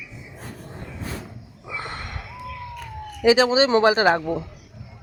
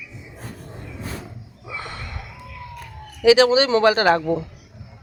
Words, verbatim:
এইটার মধ্যে মোবাইলটা রাখবো।